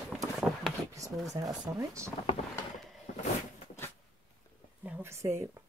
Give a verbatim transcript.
You can keep your smalls outside. Now obviously